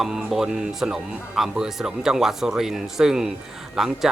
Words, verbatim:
ตำบลสนมอำเภอสนมจังหวัดสุรินทร์ซึ่งหลังจาก